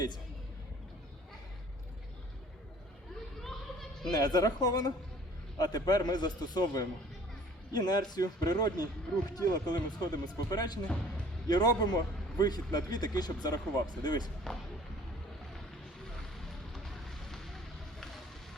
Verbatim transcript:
Не зараховано. А тепер ми застосовуємо інерцію, природній рух тіла, коли ми сходимо з поперечини, і робимо вихід на дві такий, щоб зарахувався. Дивись.